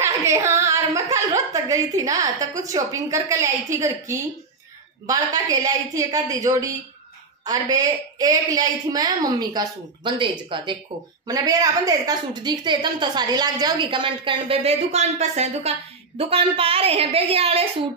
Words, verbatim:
आगे हाँ, और मैं कल रोज तक गई थी ना, तो कुछ शॉपिंग करके ले आई थी घर की। बालका के ले आई थी एक आधी जोड़ी, और बे एक ले आई थी मैं मम्मी का सूट बंदेज का। देखो मैंने बेरा बंदेज का सूट दिखते तुम तो सारी लाग जाओगी कमेंट करने बे, बे दुकान पर से दुकान दुकान पर आ रहे हैं बेगे वाले सूट